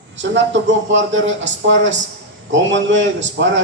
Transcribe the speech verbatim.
So not to go further as far as Commonwealth, as far as